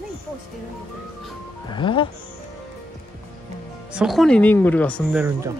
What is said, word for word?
一方してるんですよ。えー、そこにニングルが住んでるんじゃん。